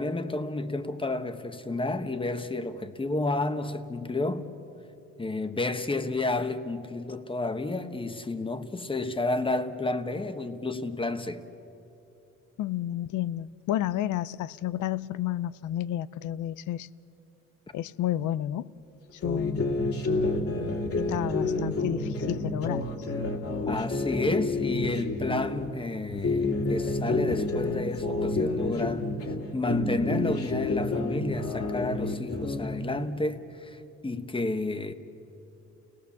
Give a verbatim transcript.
Me tomo mi tiempo para reflexionar y ver si el objetivo A no se cumplió, eh, ver si es viable cumplirlo todavía y si no, pues se echará a andar un plan B o incluso un plan C. Mm, entiendo. Bueno, a ver, has, has logrado formar una familia, creo que eso es, es muy bueno, ¿no? Eso está bastante difícil de lograr. Así es, y el plan eh, que sale después de eso, pues es lograr mantener la unidad en la familia, sacar a los hijos adelante y que